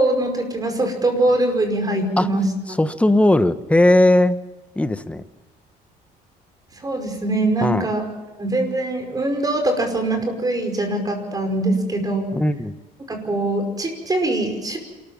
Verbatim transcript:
の時はソフトボール部に入ってました。ソフトボール。へえ、いいですね。そうですね。なんか、うん、全然運動とかそんな得意じゃなかったんですけど、うん、なんかこう、ちっちゃい、